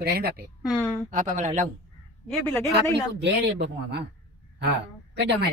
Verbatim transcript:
ਰਹਿੰਦਾ ਤੇ ਆਪਾਂ ਵਾਲਾ ਲਾਉਂ ਇਹ ਵੀ ਲੱਗੇਗਾ ਨਹੀਂ ਨਾ ਦੇਰੇ बहुआ हां कदा मैं